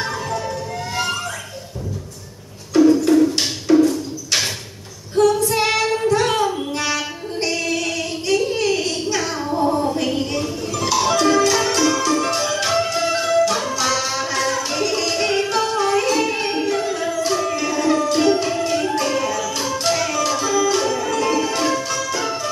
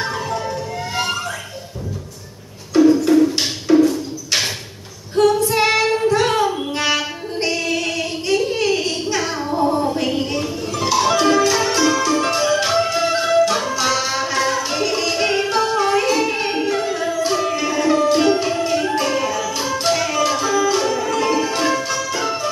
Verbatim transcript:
hương sen thơm ngát đi ngào